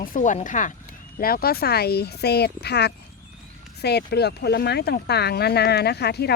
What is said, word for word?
ส่วนค่ะแล้วก็ใส่เศษผักเศษเปลือกผลไม้ต่างๆนานานะคะที่เรา